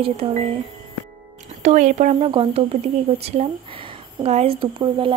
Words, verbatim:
যেতে হবে। তো এরপর আমরা গন্তব্যের দিকে এগোচ্ছিলাম। গাইস দুপুরবেলা